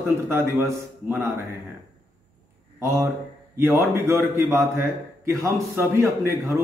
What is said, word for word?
स्वतंत्रता दिवस मना रहे हैं। और ये और भी गौरव की बात है कि हम सभी अपने घरों